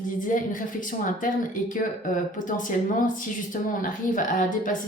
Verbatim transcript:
je disais, une réflexion interne et que euh, potentiellement, si justement on arrive à dépasser